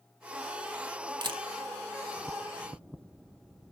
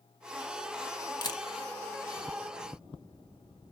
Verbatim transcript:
(no speech)